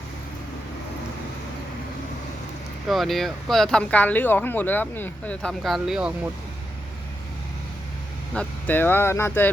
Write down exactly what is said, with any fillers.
ก็นี่ก็จะทำการรื้อออกทั้งหมดเลยครับนี่ก็จะทำการรื้อออกหมดแต่ว่าน่าจะ